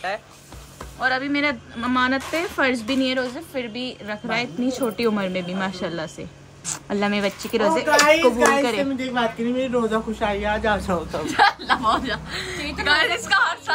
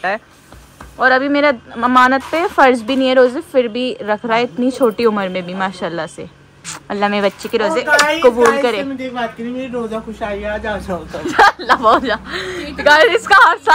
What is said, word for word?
है। और अभी मेरा अमानत पे फ़र्ज भी नहीं है रोज़े, फिर भी रख रहा है इतनी छोटी उम्र में भी माशाल्लाह से। अल्लाह मेरे बच्चे के रोज़े कबूल करे। मुझे एक बात करी, मेरी रोज़ा खुश आई आज आ जाओ। इसका